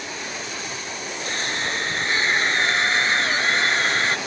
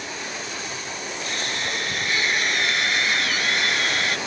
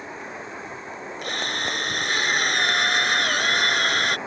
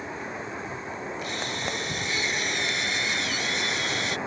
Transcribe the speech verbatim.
(no speech)